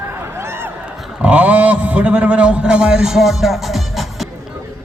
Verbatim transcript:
Of മനോഹരമായ ഒരു shot.